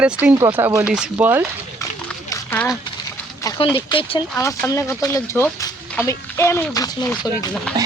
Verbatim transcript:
Interesting কথা বলিস, বল। হ্যাঁ, এখন দেখতে পাচ্ছেন আমার সামনে কতগুলো ঝোপ, আমি এমনি গুছিয়ে সরিয়ে দিলাম।